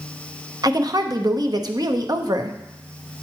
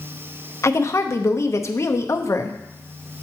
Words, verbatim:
I can hardly believe it's really over.